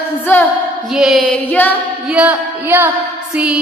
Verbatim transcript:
Z, Y, Y, Y, Y, C.